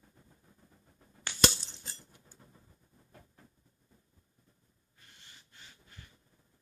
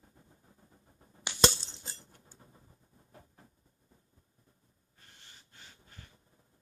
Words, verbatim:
(no speech)